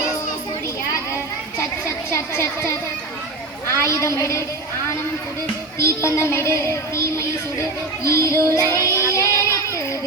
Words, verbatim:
ஆயுதம் எடு ஆணவம் சுடு தீப்பந்தம் எடு தீமையை சுடு இருளை